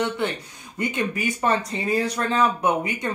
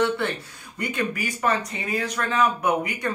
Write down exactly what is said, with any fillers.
The thing, we can be spontaneous right now, but we can